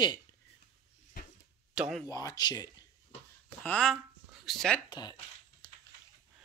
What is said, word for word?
it. Don't watch it. Huh? Who said that?